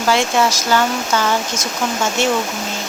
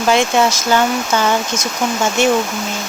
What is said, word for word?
বাড়িতে আসলাম, তার কিছুক্ষণ বাদে ও ঘুমিয়ে